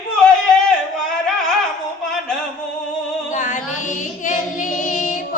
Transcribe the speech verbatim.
పోయే వరాము మనము గాలికెళ్ళి